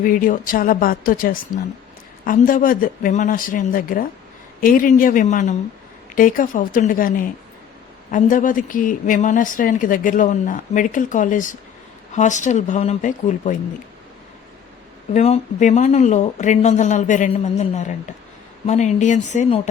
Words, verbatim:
Video చాలా బాధతో చేస్తున్నాను. అహ్మదాబాద్ విమానాశ్రయం దగ్గర ఎయిర్ ఇండియా విమానం టేకాఫ్ అవుతుండగానే అహ్మదాబాద్కి విమానాశ్రయానికి దగ్గరలో ఉన్న మెడికల్ కాలేజ్ హాస్టల్ భవనంపై కూలిపోయింది. విమానంలో రెండు వందల నలభై రెండు మంది ఉన్నారంట. మన ఇండియన్సే నూట